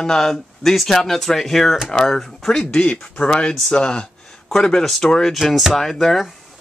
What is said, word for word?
And, uh, these cabinets right here are pretty deep, provides uh, quite a bit of storage inside there.